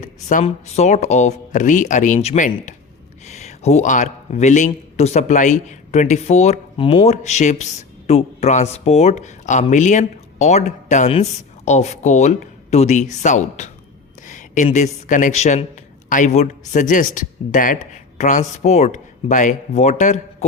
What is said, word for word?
some sort of rearrangement, who are willing to supply twenty-four more ships to transport a million odd tons of coal to the south. In this connection, I would suggest that transport by water